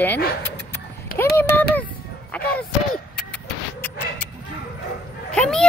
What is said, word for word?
In. Come here, mamas. I gotta see. Come here.